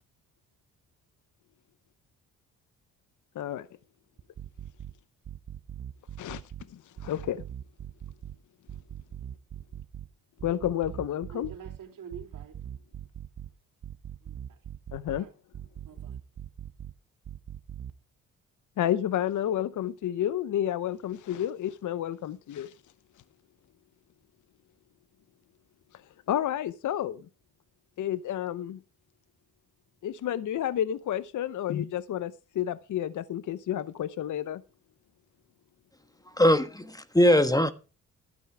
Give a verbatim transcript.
All right. Okay. Welcome, welcome, welcome. Until I sent you an invite. Uh-huh. Hold on. Hi, Giovanna, welcome to you. Nia, welcome to you. Ishmael, welcome to you. All right, so it um Ishmael, do you have any question or you just want to sit up here just in case you have a question later? Um, yes, huh?